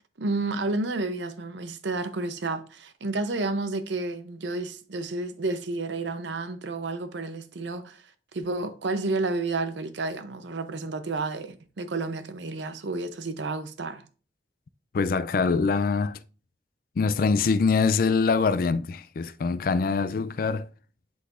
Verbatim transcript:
Mm, hablando de bebidas, me, me hiciste dar curiosidad. En caso, digamos, de que yo, des- yo se- decidiera ir a un antro o algo por el estilo, tipo, ¿cuál sería la bebida alcohólica, digamos, representativa de, de Colombia que me dirías, uy, esto sí te va a gustar? Pues acá la, nuestra insignia es el aguardiente, que es con caña de azúcar.